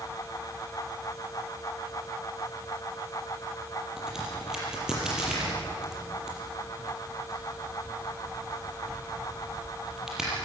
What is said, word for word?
(no speech)